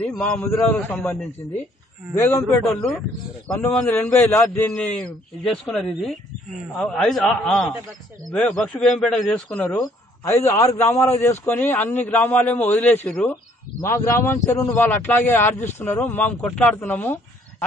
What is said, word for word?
మా ముదిరాలకు సంబంధించింది. బేగంపేట వాళ్ళు పంతొమ్మిది వందల ఎనభైలో దీన్ని చేసుకున్నారు. ఇది బక్షి బేగంపేటకు చేసుకున్నారు. ఐదు ఆరు గ్రామాలకు చేసుకుని అన్ని గ్రామాలేమో వదిలేసారు. మా గ్రామాన్ని చెరువును వాళ్ళు అట్లాగే ఆర్జిస్తున్నారు. మేము కొట్లాడుతున్నాము.